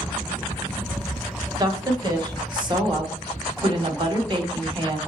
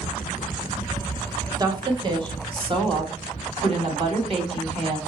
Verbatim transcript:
Stuff the fish, sew up, put in a buttered baking pan,